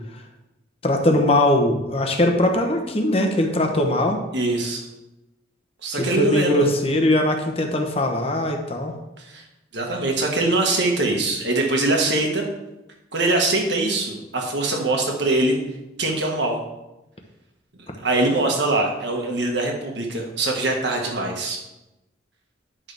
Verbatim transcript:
tratando mal. Eu acho que era o próprio Anakin, né? Que ele tratou mal. Isso. Só que Ele ele foi não meio lembra. grosseiro e o Anakin tentando falar e tal. Exatamente, só que ele não aceita isso. Aí depois ele aceita. Quando ele aceita isso, a força mostra pra ele quem que é o mal. Aí ele mostra lá, é o líder da República. Só que já é tarde demais.